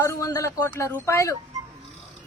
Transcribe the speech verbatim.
ఆరు వందల కోట్ల రూపాయలు